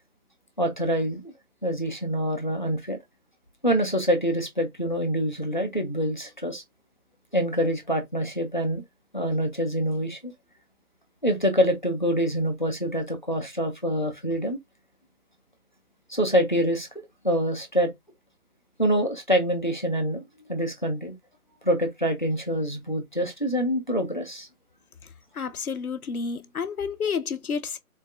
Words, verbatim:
authorization or uh, unfair. When a society respect you know individual right, it builds trust, encourage partnership, and uh, nurtures innovation. If the collective good is you know perceived at the cost of uh, freedom, society risk uh, stat, you know stagnation and discontent. Protect right ensures both justice and progress. Absolutely. And when we educate